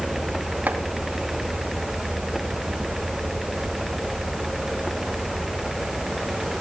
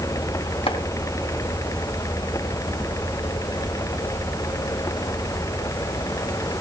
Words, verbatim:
(no speech)